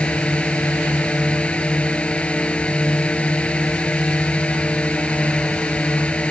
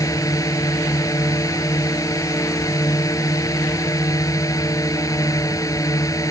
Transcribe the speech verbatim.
(no speech)